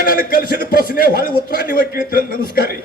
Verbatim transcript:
ನಾನು ಕಲಿಸಿದ ಪ್ರಶ್ನೆ ಹೊಳೆ ಉತ್ತರ ನೀವು ಕೇಳ್ತೀರ. ನಮಸ್ಕಾರ ರೀ.